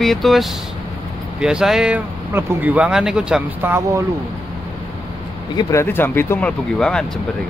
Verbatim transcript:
Itu wis biasanya mlebu Giwangan niku jam setengah wolu. Iki berarti jam pitu mlebu Giwangan Jember iki.